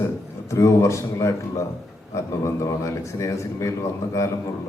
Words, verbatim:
എത്രയോ വർഷങ്ങളായിട്ടുള്ള ആത്മബന്ധമാണ്. അലക്സിനെ ആ സിനിമയിൽ വന്ന കാലമുള്ള